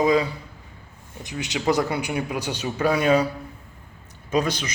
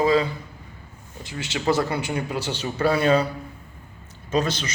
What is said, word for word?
Oczywiście po zakończeniu procesu prania, po wysuszeniu